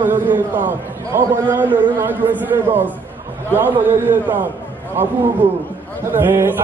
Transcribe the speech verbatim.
The